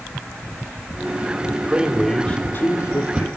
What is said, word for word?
Train waves two fifty.